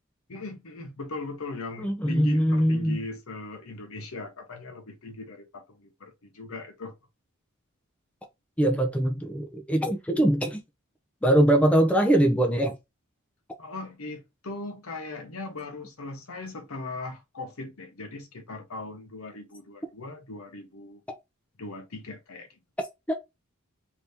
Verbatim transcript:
Mhm mhm, betul betul yang tinggi tertinggi Mhm. se-Indonesia, katanya lebih tinggi dari Patung Liberty juga itu. Iya patung itu, itu itu baru berapa tahun terakhir dibuatnya ya? Heeh, itu kayaknya baru selesai setelah Covid deh. Jadi sekitar tahun dua ribu dua puluh dua, dua ribu dua puluh tiga kayak gitu.